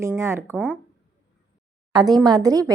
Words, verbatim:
லிங்காக இருக்கும். அதே மாதிரி